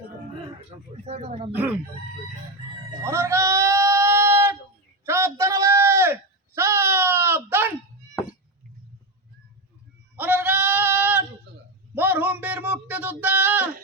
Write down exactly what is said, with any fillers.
সাবধান হবে, সাবধান। মরহুম বীর মুক্তিযোদ্ধা